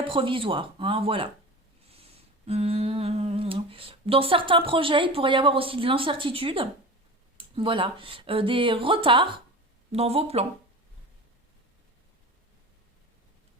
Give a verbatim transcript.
provisoire, hein, voilà. Hum, dans certains projets, il pourrait y avoir aussi de l'incertitude, voilà, euh, des retards dans vos plans.